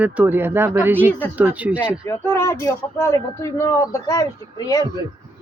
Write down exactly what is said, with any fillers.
Територія, да? Бережіть оточуючу. То радіо поклали, бо тут много отдихаючих, приїжджих.